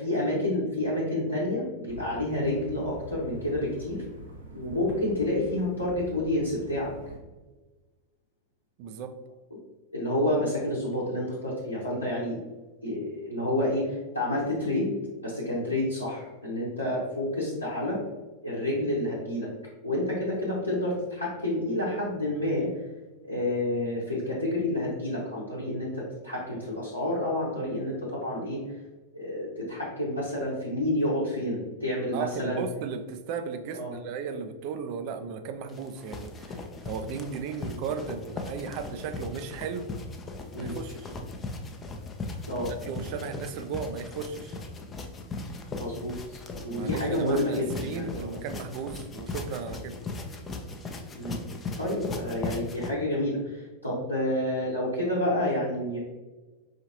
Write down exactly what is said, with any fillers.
في أماكن في أماكن تانية بيبقى عليها رجل أكتر من كده بكتير، وممكن تلاقي فيها التارجت اودينس بتاعك بالظبط. اللي هو مساكن الضباط اللي انت اخترت فيها. فانت يعني إيه- اللي هو ايه، انت عملت تريد بس كان تريد صح، ان انت فوكست على الرجل اللي هتجيلك، وانت كده كده بتقدر تتحكم الى حد ما آه، في الكاتيجوري اللي هتجيلك، عن طريق ان انت تتحكم في الاسعار، او عن طريق ان انت طبعا ايه آه، تتحكم مثلا في مين يقعد فين، تعمل اه، في مثلا. البوست اللي بتستقبل الجست، اه اللي هي اللي بتقول له لا المكان محجوز يعني. لو واخدين جرين كارد ان اي حد شكله مش حلو ما يخشش، اه شكله مش شبه الناس اللي جوه ما يخشش. مظبوط. ودي حاجه حاجه مهمه جدا. سنين المكان محجوز، شكرا على كده. مم. طيب آه، يعني دي حاجة جميلة. طب آه، لو كده بقى يعني